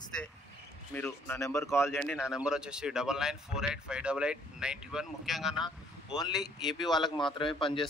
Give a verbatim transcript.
మీరు నా number call చేయండి. నా నెంబర్ వచ్చేసి double nine four eight five double eight ninety one. ముఖ్యంగా నా ఓన్లీ ఏపీ వాళ్ళకి మాత్రమే పనిచేస్తుంది.